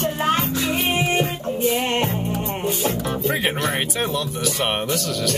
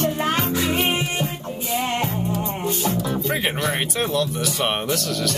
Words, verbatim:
Freaking right, I love this song. This is just